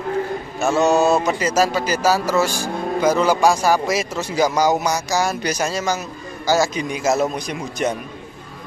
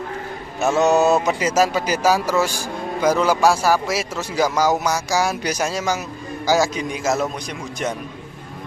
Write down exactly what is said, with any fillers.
Kalau pedetan-pedetan terus baru lepas sapi terus nggak mau makan, biasanya emang kayak gini kalau musim hujan.